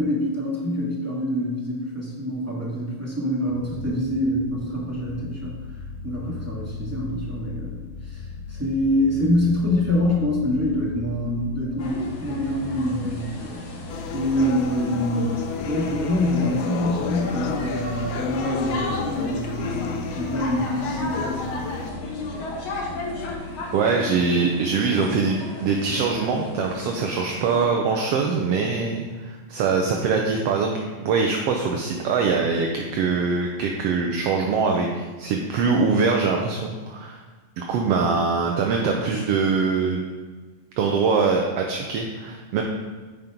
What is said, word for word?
Et puis tu as un truc, heu, qui te permet de viser plus facilement, enfin pas de viser plus facilement, mais vraiment tout à viser, heu, quand tu te rapproches de la tête, tu vois? Donc après, il faut savoir l'utiliser, hein, bien sûr, mais heu, c'est c'est c'est trop différent, je pense. Le jeu, il doit être moins doit être moins moins bien fait, moins fluide. Et hem, ouais, finalement, il faisait un très bon travail, c'était juste que la majorité des personnes n'avaient j'ai pas eu beaucoup de succès. Ouais, j'ai j'ai vu, ils ont fait des petits changements. T'as l'impression que ça change pas grand-chose, mais ça, ça fait la diff. Par exemple, ouais, je crois sur le site A, il y a, il y a quelques, quelques changements avec. C'est plus ouvert, j'ai l'impression. Du coup, ben, t'as même t'as plus de d'endroits à, à checker. Même